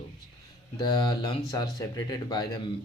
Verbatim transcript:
The lungs are separated by the